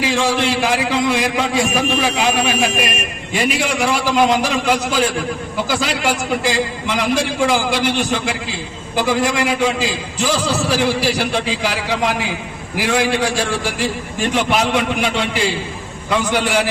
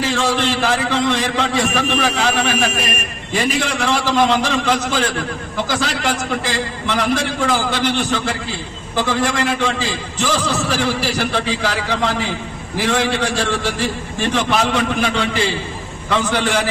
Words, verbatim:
ఈ రోజు ఈ కార్యక్రమం ఏర్పాటు చేసినందుకు కూడా కారణం ఏంటంటే ఎన్నికల తర్వాత మనం అందరం కలుసుకోలేదు. ఒక్కసారి కలుసుకుంటే మనందరికి కూడా ఒకరిని చూసి ఒకరికి ఒక విధమైనటువంటి జోష్ వస్తుందనే ఉద్దేశంతో ఈ కార్యక్రమాన్ని నిర్వహించడం జరుగుతుంది. దీంట్లో పాల్గొంటున్నటువంటి కౌన్సిలర్లు కానీ